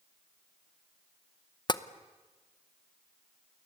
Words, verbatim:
(no speech)